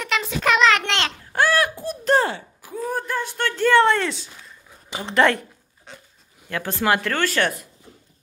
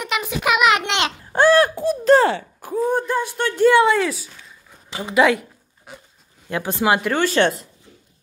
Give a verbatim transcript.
там шоколадное. А, куда? Куда? Что делаешь? Ну, дай. Я посмотрю сейчас.